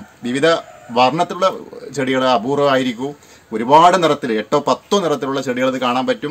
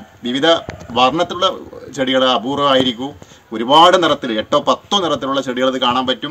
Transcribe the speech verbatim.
വിവിധ വർണ്ണത്തിലുള്ള ചെടികൾ അപൂർവമായിരിക്കും. ഒരുപാട് നിറത്തിൽ എട്ടോ പത്തോ നിറത്തിലുള്ള ചെടികൾ ഇത് കാണാൻ പറ്റും.